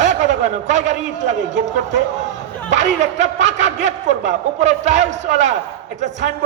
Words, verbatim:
কথা কয় না, কয় গাড়ি ইট লাগে গেট করতে? বাড়ির একটা পাকা গেট করবা, উপরে টাইলস ওয়ালা একটা সাইনবোর্ড